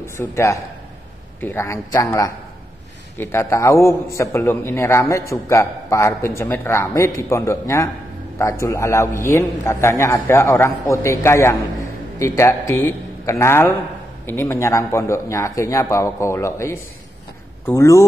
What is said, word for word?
sudah dirancang lah. Kita tahu sebelum ini rame juga Pak Bahar bin Smit rame di pondoknya Tajul Alawiyin. Katanya ada orang O T K yang tidak dikenal ini menyerang pondoknya, akhirnya bawa golok. Dulu